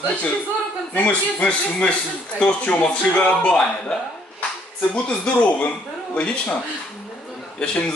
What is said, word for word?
Точки зору ну, ми ж, ми ж, ми ж хто в чому, вшиве баня, да? Це бути здоровим. Логічно? Я ще не